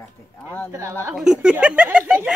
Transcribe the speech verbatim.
Ah, no,